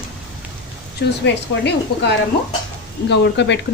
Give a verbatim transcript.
చూసి వేసుకోండి. ఉప్పు కారము ఇంకా ఉడకబెట్టుకుని